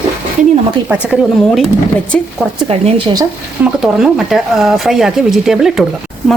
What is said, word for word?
ഇനി നമുക്ക് ഈ പച്ചക്കറി ഒന്ന് മൂടി വെച്ച് കുറച്ച് കഴിഞ്ഞതിന് ശേഷം നമുക്ക് തുറന്ന് മറ്റേ ഫ്രൈ ആക്കി വെജിറ്റബിൾ ഇട്ട് കൊടുക്കാം.